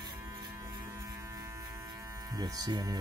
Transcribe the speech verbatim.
You can see any